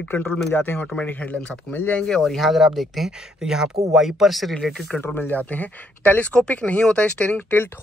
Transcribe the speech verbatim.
Control मिल जाते हैं, automatic headlamps आपको मिल जाएंगे। और यहाँ अगर आप देखते हैं तो यहाँ आपको वाइपर से रिलेटेड कंट्रोल मिल जाते हैं। टेलीस्कोपिक नहीं होता है स्टीयरिंग, टिल्ट